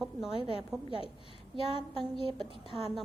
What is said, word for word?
พบน้อยแลพบใหญ่ญาติตั้งเยปฏิทาน